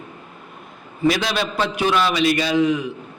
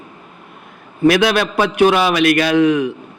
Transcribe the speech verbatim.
மிதவெப்பச் சூறாவளிகள்